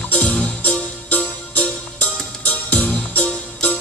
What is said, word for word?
(no speech)